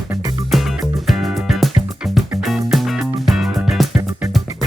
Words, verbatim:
(no speech)